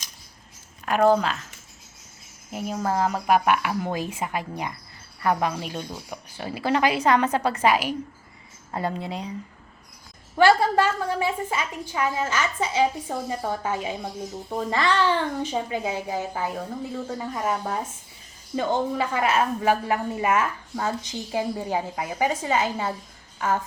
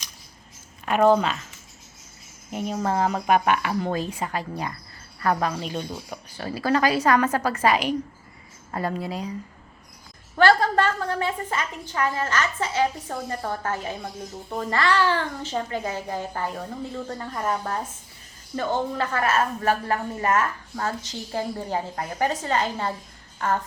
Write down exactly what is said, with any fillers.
aroma. Yan yung mga magpapaamoy sa kanya habang niluluto. So, hindi ko na kayo isama sa pagsaing. Alam nyo na yan. Welcome back mga mesa sa ating channel. At sa episode na to, tayo ay magluluto ng, syempre gaya-gaya tayo, nung niluto ng harabas. Noong nakaraang vlog lang nila, mag-chicken biryani tayo. Pero sila ay nag uh,